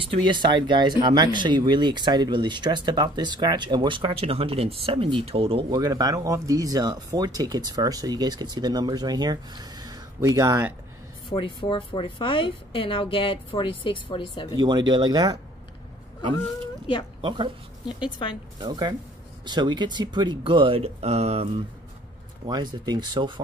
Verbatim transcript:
History aside, guys, I'm actually really excited, really stressed about this scratch, and we're scratching one hundred seventy total. We're gonna battle off these uh, four tickets first, so you guys can see the numbers right here. We got forty-four, forty-five, and I'll get forty-six, forty-seven. You want to do it like that? Um, uh, yeah. Okay. Yeah, it's fine. Okay. So we could see pretty good. Um, why is the thing so far?